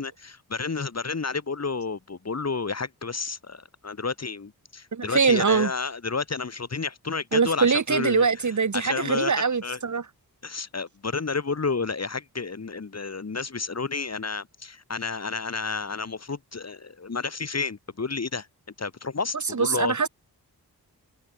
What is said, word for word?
برن برن عليه بقول له بقول له يا حاج بس انا دلوقتي فين؟ دلوقتي اه آه، دلوقتي انا مش راضيين يحطونا انا في الجدول عشان كلية ايه دلوقتي؟ ده دي حاجة عشان غريبة قوي بصراحة. برن عليه بقول له لا يا حاج، إن إن الناس بيسالوني انا انا انا انا انا المفروض ملفي فين، فبيقول لي ايه ده انت بتروح مصر؟ بص بقول بص له انا اه. حاسة